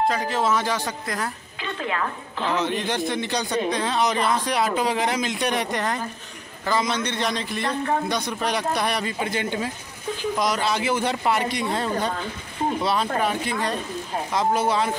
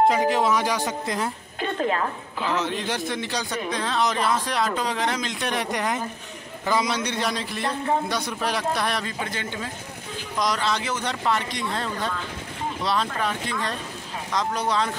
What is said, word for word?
चढ़ के वहाँ जा सकते हैं और इधर से निकल सकते हैं। और यहाँ से ऑटो वगैरह मिलते रहते हैं राम मंदिर जाने के लिए। दस रुपये लगता है अभी प्रेजेंट में। और आगे उधर पार्किंग है, उधर वाहन पार्किंग है, आप लोग वाहन